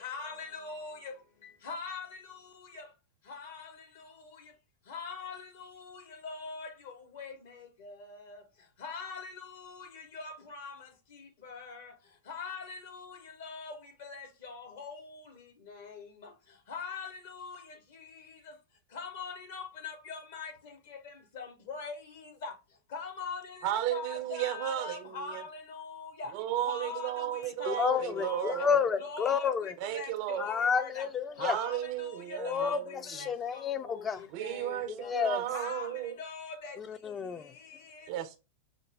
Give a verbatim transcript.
Hallelujah. Hallelujah. Hallelujah. Hallelujah, Lord, your way maker. Hallelujah, your promise keeper. Hallelujah, Lord, we bless your holy name. Hallelujah, Jesus. Come on and open up your mics and give him some praise. Come on and hallelujah, hallelujah. Hallelujah. Glory, glory, glory, glory, glory. Thank you, Lord. Hallelujah. Hallelujah. Oh, bless your name, oh God. We worship you. Mm. Yes.